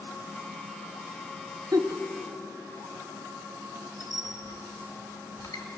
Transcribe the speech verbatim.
(no speech)